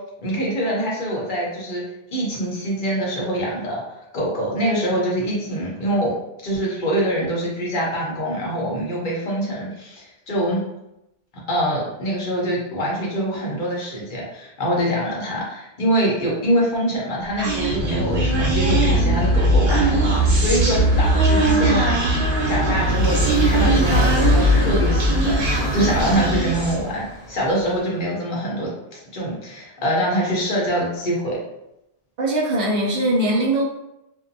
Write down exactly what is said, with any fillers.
你可以推断它是我在就是疫情期间的时候养的狗狗。那个时候就是疫情，因为我就是所有的人都是居家办公，然后我们又被封城，就呃那个时候就完全就有很多的时间，然后我就养了它。因为有因为封城嘛，它那时候就没有能力跟其他的狗狗玩，所以说导致它现在长大之后，就看到其他的狗狗特别兴奋，就想让它去跟它们玩。小的时候就没有这么很多这种呃让它去社交的机会。而且可能也是年龄都